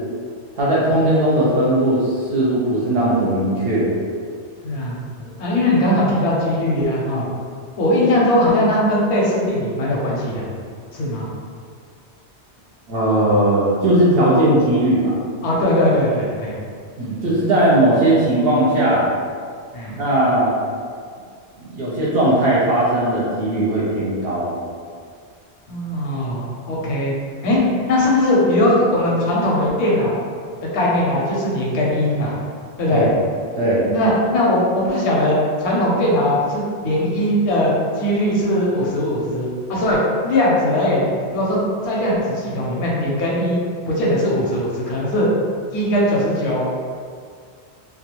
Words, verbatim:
它在空间中的分布似乎不是那么的明确。对啊，啊，因为你刚好提到几率啊，哈、哦，我印象中好像它跟贝氏定理蛮有关系的，是吗？呃，就是条件几率嘛。啊，对对对对对。嗯，就是在某些情况下，那有些状态发生的几率会偏高。哦 ，OK， 哎，那是不是比如我们传统的电脑的概念啊，就是零跟一嘛，对不对？对。那那我我不晓得传统电脑是零一的几率是五十五十，啊，所以量子类，如果说在量子系统里面零跟一不见得是五十五十，可能是一跟九十九。